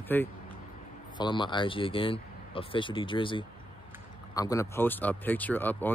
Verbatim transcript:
Okay, follow my I G again, official D Drizzy. I'm gonna post a picture up on